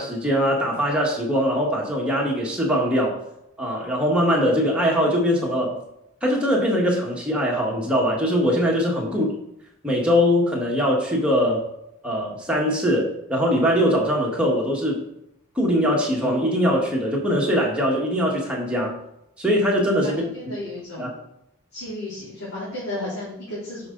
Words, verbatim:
时间啊，打发一下时光，然后把这种压力给释放掉啊，然后慢慢的这个爱好就变成了，它就真的变成一个长期爱好，你知道吧？就是我现在就是很固，每周可能要去个呃三次，然后礼拜六早上的课我都是固定要起床，一定要去的，就不能睡懒觉，就一定要去参加，所以它就真的是变得有一种纪律性，就好像变得好像一个自主